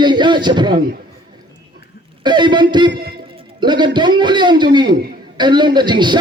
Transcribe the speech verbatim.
ya seprang ei banti laga dongoli ang jungi elong da jing